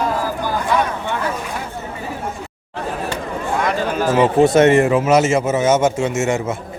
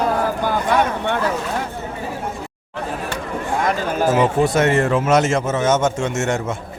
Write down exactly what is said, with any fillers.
நம்ம பூசாரி ரொம்ப நாளைக்கு அப்புறம் வியாபாரத்துக்கு வந்துக்கிறாருப்பா.